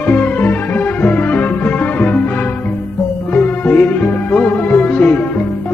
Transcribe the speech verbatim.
तेरी आंखों से